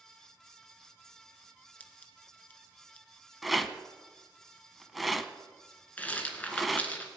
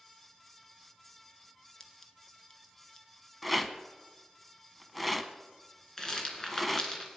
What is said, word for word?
(no speech)